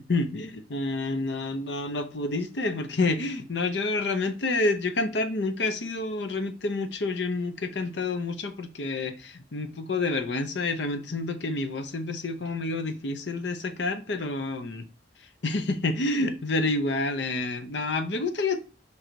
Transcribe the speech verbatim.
Ah, no, no, no pudiste, porque no, yo realmente, yo cantar nunca he sido realmente mucho, yo nunca he cantado mucho porque un poco de vergüenza y realmente siento que mi voz siempre ha sido como medio difícil de sacar, pero, mm, pero igual, eh, no, me gustaría.